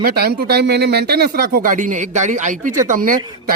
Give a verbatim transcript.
મેં time to time એને maintenance રાખો ગાડીને. એક ગાડી આપી છે તમને